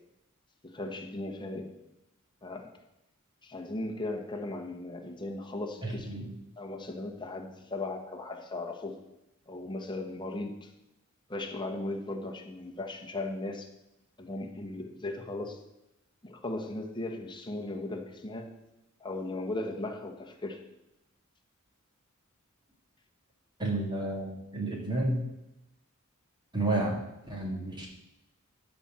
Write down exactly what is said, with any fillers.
متفهمش الدنيا فيها ايه. فعايزين كده نتكلم عن ازاي نخلص الكيس دي، او مثلا لو انت حد تبعك او حد تعرفه، او مثلا مريض بلاش تقول عليه مريض برضه عشان ما ينفعش مشاعر الناس. خلينا نقول ازاي تخلص تخلص الناس ديت من السموم اللي موجودة في جسمها أو اللي موجودة في دماغها وتفكيرها. ال- الإدمان أنواع، يعني مش